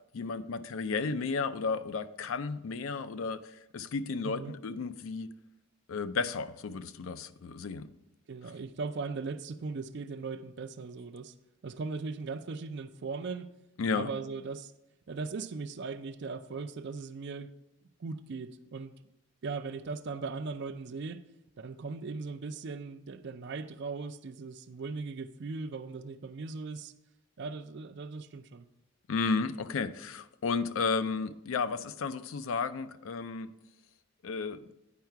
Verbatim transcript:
jemand materiell mehr oder oder kann mehr oder es geht den Leuten Mhm. irgendwie, äh, besser. So würdest du das, äh, sehen? Genau. Ich glaube vor allem der letzte Punkt, es geht den Leuten besser so. Das das kommt natürlich in ganz verschiedenen Formen, Ja. aber so das ja, das ist für mich so eigentlich der Erfolg, so dass es mir gut geht. Und ja, wenn ich das dann bei anderen Leuten sehe, dann kommt eben so ein bisschen der der Neid raus, dieses mulmige Gefühl, warum das nicht bei mir so ist. Ja, das äh, das stimmt schon. Mhm, okay. Und, ähm, ja, was ist dann sozusagen, ähm, äh